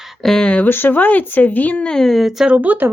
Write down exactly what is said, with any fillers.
Вишивається він, ця робота